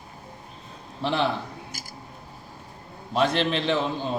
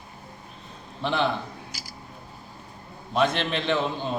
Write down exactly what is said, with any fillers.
మన మాజీ ఎమ్మెల్యే